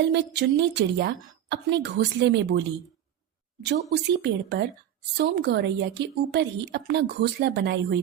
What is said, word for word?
जंगल में चुन्नी चिड़िया अपने घोंसले में बोली, जो उसी पेड़ पर सोम गौरैया के ऊपर ही अपना घोंसला बनाई हुई